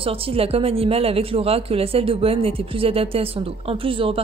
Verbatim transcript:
sortie de la com animale avec Laura que la salle de bohème n'était plus adaptée à son dos. En plus de repartir